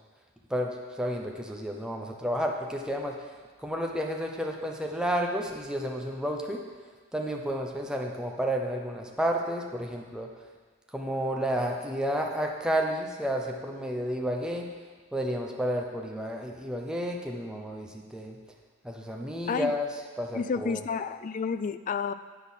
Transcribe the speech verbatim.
sabiendo que esos días no vamos a trabajar, porque es que además, como los viajes de ocho horas pueden ser largos, y si hacemos un road trip, también podemos pensar en cómo parar en algunas partes. Por ejemplo, como la ida a Cali se hace por medio de Ibagué, podríamos parar por Ibagué, que mi mamá visite a sus amigas. Ay, pasar eso por... está en Ibagué. Ah,